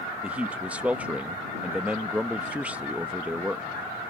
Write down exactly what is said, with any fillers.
The heat was sweltering, and the men grumbled fiercely over their work.